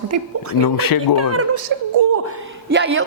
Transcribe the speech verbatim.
Não tem porra nenhuma. Não chegou. Aqui, cara, não chegou. E aí eu